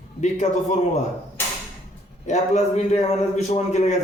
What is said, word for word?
বিখ্যাত formula a plus b into a minus b সমান কি লেখা